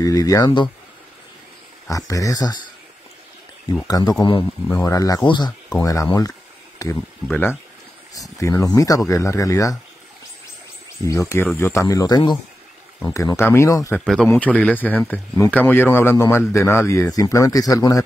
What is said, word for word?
lidiando asperezas y buscando cómo mejorar la cosa con el amor que, ¿verdad?, tienen los mitas, porque es la realidad. Y yo quiero, yo también lo tengo. Aunque no camino, respeto mucho la iglesia, gente. Nunca me oyeron hablando mal de nadie. Simplemente hice algunas